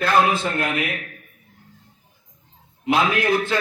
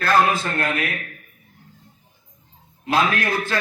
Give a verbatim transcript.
त्या अनुषंगाने माननीय उच्च